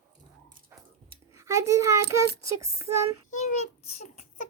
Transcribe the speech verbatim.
Hadi herkes çıksın. Evet çıktık.